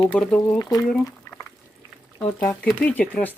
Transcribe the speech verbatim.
Бордового кольору. Отак, кипить якраз